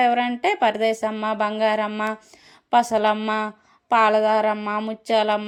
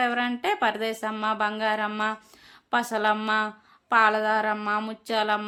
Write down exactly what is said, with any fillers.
ఎవరంటే పరదేశమ్మ, బంగారమ్మ, పసలమ్మ, పాలదారమ్మ, ముత్యాలమ్మ,